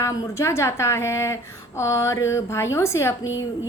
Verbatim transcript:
मुरझा जाता है और भाइयों से अपनी